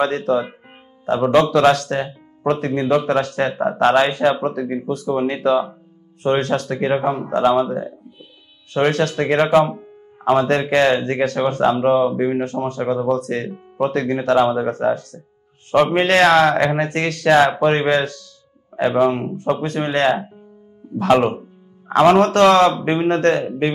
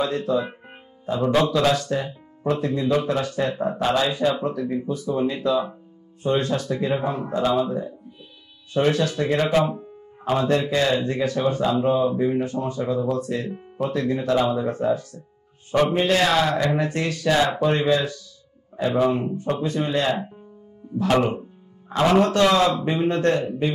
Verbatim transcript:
দিত, তারপর ডক্টর আসছে, প্রত্যেকদিন ডক্টর আসছে, তারা এসে প্রত্যেকদিন খোঁজখবর নিত শরীর স্বাস্থ্য কিরকম, তারা আমাদের শরীর স্বাস্থ্য কিরকম আমাদেরকে জিজ্ঞাসা করছে, আমরা বিভিন্ন সমস্যার কথা বলছি, প্রত্যেকদিনে তারা আমাদের কাছে আসছে। সব মিলে এখানে চিকিৎসা পরিবেশ এবং সবকিছু মিলে ভালো। আমার মতো বিভিন্ন